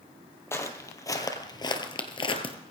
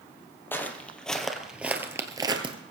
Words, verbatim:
(no speech)